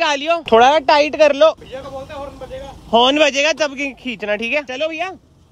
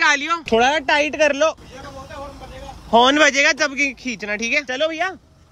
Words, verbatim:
हटा लियो, थोड़ा टाइट कर लो, हॉर्न बजेगा तब खींचना, ठीक है। चलो भैया